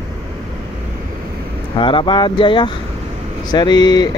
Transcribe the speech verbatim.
Harapan Jaya seri